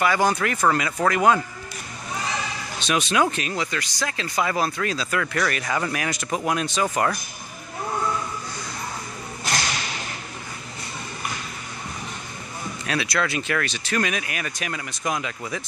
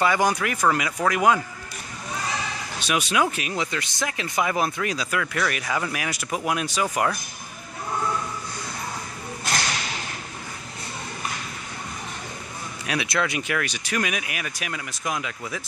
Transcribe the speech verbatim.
five on three for a minute forty-one. So Snow King, with their second five on three in the third period, haven't managed to put one in so far. And the charging carries a two minute and a ten minute misconduct with it.